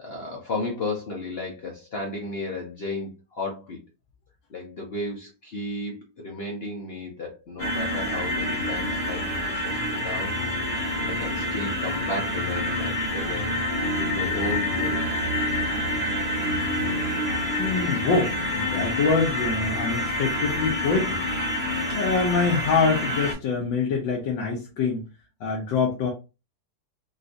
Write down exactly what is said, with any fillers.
uh, for me personally, like uh, standing near a giant heartbeat. Like the waves keep reminding me that no matter how many times life pushes me down, I can still come back to my again with my own glory. Hmm, whoa, that was uh, unexpectedly poetic. Uh, my heart just uh, melted like an ice cream uh, dropped on